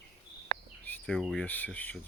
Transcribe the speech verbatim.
Z tyłu jest jeszcze